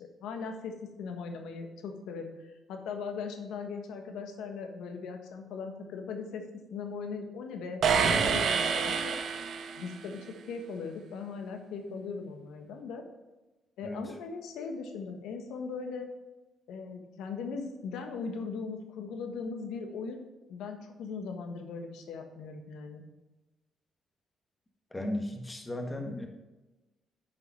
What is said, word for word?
Hâlâ sessiz sinema oynamayı çok severim. Hatta bazen şimdi daha genç arkadaşlarla böyle bir akşam falan takılıp "Hadi sessiz sinema oynayalım." "O ne be?" falan diyorlardı. Biz tabii çok keyif alırdık. Ben hâlâ keyif alıyorum onlardan da. Eee, ama, Evet. hani, şeyi düşündüm, en son böyle, eee, kendimizden uydurduğumuz, kurguladığımız bir oyun ben çok uzun zamandır böyle bir şey yapmıyorum yani. Ben hiç zaten